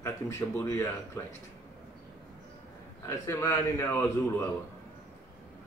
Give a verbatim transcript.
akimshambulia Christ. Anasema nini na Wazulu hawa?